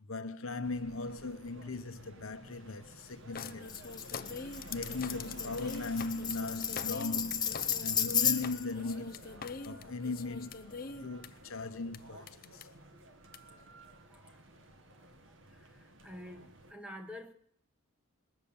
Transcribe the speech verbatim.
while climbing also increases the battery life significantly, So the day making the becomes the power day, bank becomes last the day, longer and becomes the day, ruining the need becomes the day, of any becomes the day. mid-route charging purchase. And another